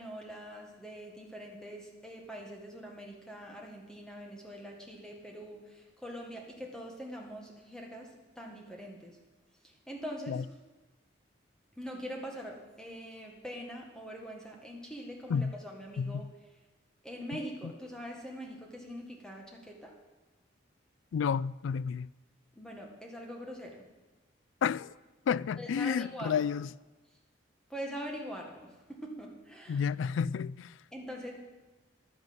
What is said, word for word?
españolas de diferentes eh, países de Sudamérica, Argentina, Venezuela, Chile, Perú, Colombia, y que todos tengamos jergas tan diferentes. Entonces, no quiero pasar eh, pena o vergüenza en Chile como le pasó a mi amigo en México. ¿Tú sabes en México qué significa chaqueta? No, no tengo idea. Bueno, es algo grosero. Puedes averiguarlo. Rayos. Puedes averiguarlo. Ya. Entonces,